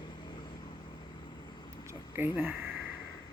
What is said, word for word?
Okay na.